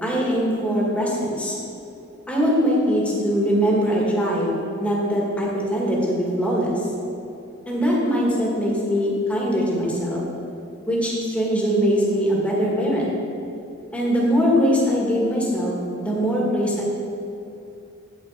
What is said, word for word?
I aim for presence. I want my kids to remember I tried, not that I pretended to be flawless. And that mindset makes me kinder to myself, which strangely makes me a better parent. And the more grace I give myself, the more grace I